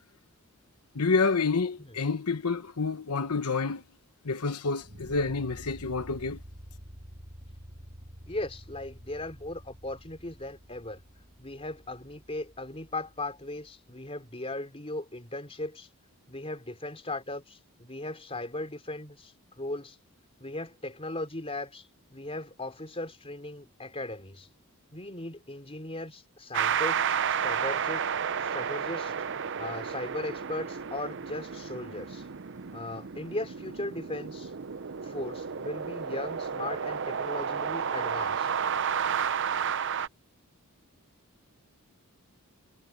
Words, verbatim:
Do you have any Yes. young people who want to join defense force? Is there any message you want to give? Yes, like there are more opportunities than ever. We have Agnipa- Agnipath pathways, we have D R D O internships, we have defense startups, we have cyber defense roles, we have technology labs, we have officers training academies. We need engineers, scientists, strategists, strategists, uh, cyber experts, or just soldiers. Uh, India's future defense force will be young, smart, and technologically advanced.